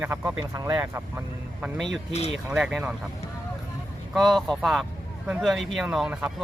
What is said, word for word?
นะครับก็เป็นครั้งแรกครับมันมันไม่หยุดที่ครั้งแรกแน่นอนครับก็ขอฝากเพื่อนๆพี่ๆน้องๆนะครับ